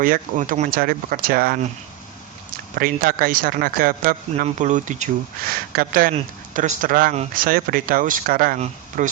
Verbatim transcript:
proyek untuk mencari pekerjaan. Perintah Kaisar Naga bab enam puluh tujuh. Kapten, terus terang, saya beritahu sekarang, perusahaan